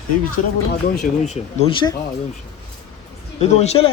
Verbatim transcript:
हे विचारा बरं. दोनशे दोनशे दोनशे हा दोनशे हे दोनशेला